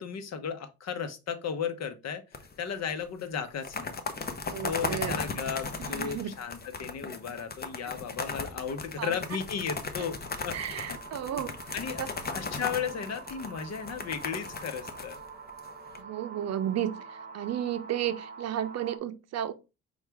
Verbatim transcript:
तुम्ही सगळं अख्खा रस्ता कव्हर करताय, त्याला जायला कुठं जागाच नाही. तो ओके. बिचारा गपचूप शांततेने उभा राहतो. "या बाबा मला आउट करा, हां. मी येतो." हो. आणि आता अशा वेळेस आहे ना, ती मजा आहे ना वेगळीच खरंच तर. हो, हो. अगदीच. आणि ते लहानपणी उत्साह